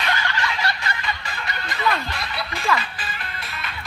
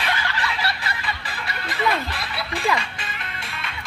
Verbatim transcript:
Niklaw, niklaw.